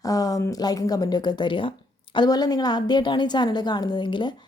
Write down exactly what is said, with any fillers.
ലൈക്കും കമൻറ്റും ഒക്കെ തരിക. അതുപോലെ നിങ്ങൾ ആദ്യമായിട്ടാണ് ഈ ചാനൽ കാണുന്നതെങ്കിൽ